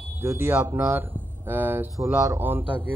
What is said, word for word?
যদি আপনার solar on থাকে